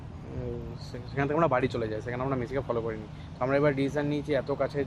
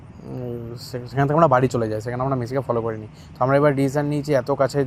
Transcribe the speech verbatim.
সেখান থেকে আমরা বাড়ি চলে যাই, সেখানে আমরা মেসিকে ফলো করিনি। তো আমরা এবার ডিসিশন নিয়েছি এত কাছে